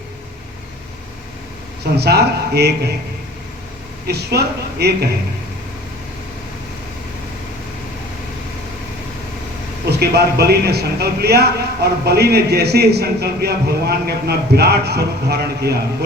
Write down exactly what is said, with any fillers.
संसार एक है, ईश्वर एक है। उसके बाद बलि ने संकल्प लिया और बलि ने जैसे ही संकल्प लिया भगवान ने अपना विराट स्वरूप धारण किया।